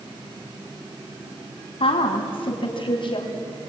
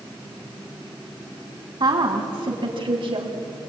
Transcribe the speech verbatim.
Ah, so Patricia.